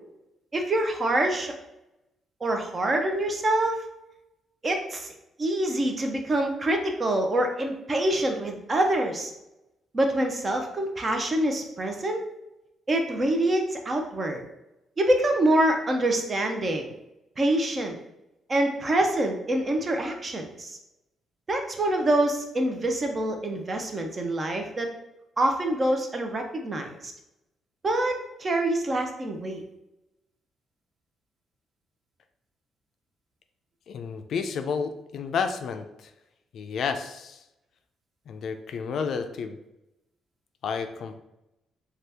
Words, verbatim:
If you're harsh or hard on yourself, it's easy to become critical or impatient with others. But when self compassion is present, it radiates outward. You become more understanding, patient, and present in interactions. That's one of those invisible investments in life that often goes unrecognized, but carries lasting weight. Invisible investment. Yes. And they're cumulative. I